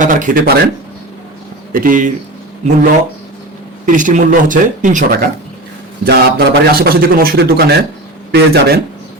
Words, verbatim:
তার খেতে পারেন। এটি মূল্য তিরিশটির মূল্য হচ্ছে তিনশো টাকা, যা আপনারা বাড়ির আশেপাশে যে কোনো ওষুধের দোকানে পেয়ে যাবেন।